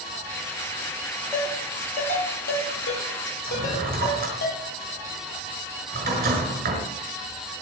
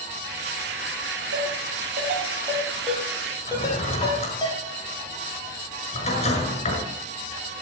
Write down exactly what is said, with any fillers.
(no speech)